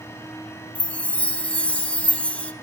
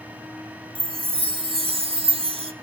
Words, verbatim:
(no speech)